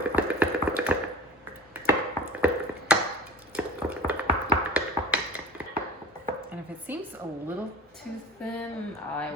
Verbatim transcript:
And if it seems a little too thin, I